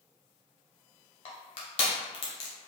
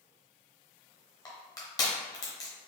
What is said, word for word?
(no speech)